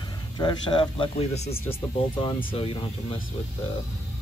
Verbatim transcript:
Drive shaft, luckily this is just the bolt-on, so you don't have to mess with the